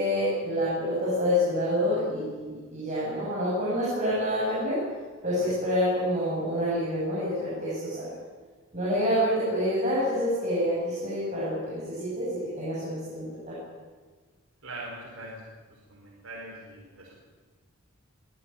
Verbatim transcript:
Eh, la pelota está de su lado y y ya, ¿no? A lo mejor no esperar nada a cambio, pero sí esperar como un alivio, ¿no? Y esperar que eso salga. No legalmente pedir, ah, ya sabes que aquí estoy para lo que necesites y que tengas un excelente tarde. Claro, muchas gracias por tus comentarios y te